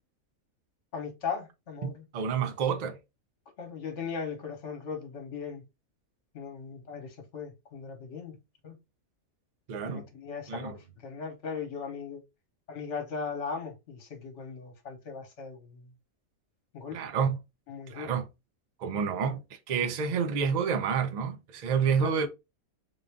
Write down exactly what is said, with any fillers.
Amistad, amor. A una mascota. Claro, yo tenía el corazón roto también. No, mi padre se fue cuando era pequeño, claro. No Claro, tenía ese amor claro. fraternal, claro, y yo a mi, a mi gata la amo y sé que cuando falte va a ser un, un golpe Claro, muy duro. claro. ¿Cómo no? Es que ese es el riesgo de amar, ¿no? Ese es el riesgo Claro, de